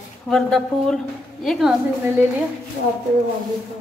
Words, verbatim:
वरदा फूल, ये कहाँ से इसने ले लिया?